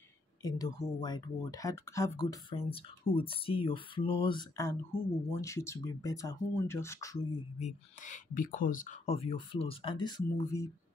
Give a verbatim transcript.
in the whole wide world. Have, have good friends who would see your flaws and who will want you to be better, who won't just throw you away because of your flaws. And this movie